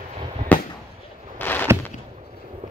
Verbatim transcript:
(no speech)